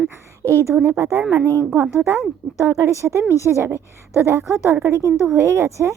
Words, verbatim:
এই ধনে পাতার মানে গন্ধটা তরকারির সাথে মিশে যাবে। তো দেখো তরকারি কিন্তু হয়ে গেছে।